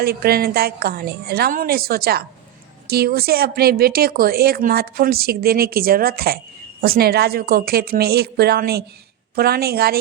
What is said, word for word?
वाली प्रेरणादायक कहानी। रामू ने सोचा कि उसे अपने बेटे को एक महत्वपूर्ण सीख देने की ज़रूरत है। उसने राजू को खेत में एक पुरानी पुरानी गाड़ी